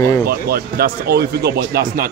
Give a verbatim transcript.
But but that's how if you go, but that's not